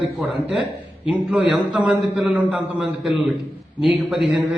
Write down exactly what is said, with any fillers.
కూడా అంటే ఇంట్లో ఎంతమంది పిల్లలు ఉంటే అంతమంది పిల్లలకి నీకు పదిహేను